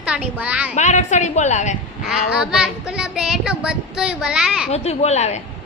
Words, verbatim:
તડી બોલાવે બાર અક્ષરી બોલાવે હા અમાર સ્કૂલ આપણે એટલો બધુંય બોલાવે બધુંય બોલાવે